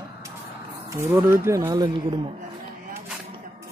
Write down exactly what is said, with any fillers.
ஒரு ஒரு வீட்லேயும் நாலஞ்சு குடும்பம்.